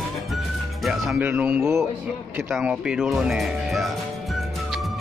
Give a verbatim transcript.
Ya, sambil nunggu kita ngopi dulu nih ya.